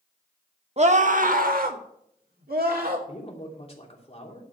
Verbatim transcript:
Ah! Ah! Are you emoting much like a flower?